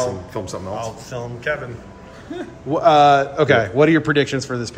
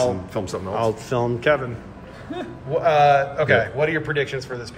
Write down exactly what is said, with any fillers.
I'll film something else. I'll film Kevin. uh, okay, yeah. What are your predictions for this